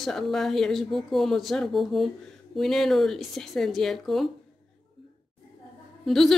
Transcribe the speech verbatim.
ان شاء الله يعجبوكم وتجربوهم وينالوا الاستحسان ديالكم. ندوزو